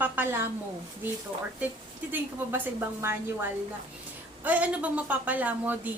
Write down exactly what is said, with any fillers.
papala mo dito? Or titingin ka pa ba sa ibang manual na, ay ano bang mapapala mo dito?